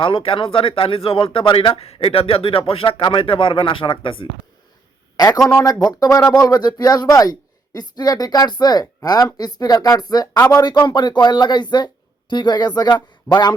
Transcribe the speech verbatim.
ভালো কেন জানি তা নিজেও বলতে পারি না, এটা দিয়ে দুইটা পয়সা কামাইতে পারবেন আশা রাখতেছি। এখন অনেক ভক্ত ভাইরা বলবে যে পিয়াস ভাই স্পিকারটি কাটছে, হ্যাঁ স্পিকার কাটছে, আবার ওই কোম্পানির কয়েল লাগাইছে, ঠিক হয়ে গেছে গা ভাই।